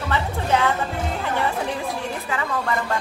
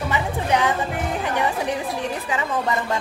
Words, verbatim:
Kemarin sudah, tapi hanya sendiri-sendiri, sekarang mau bareng-bareng.